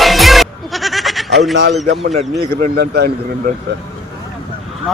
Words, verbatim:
అవి నాలుగు దమ్మన్నాడు, నీకు రెండు అంట ఆయనకు రెండు అంట.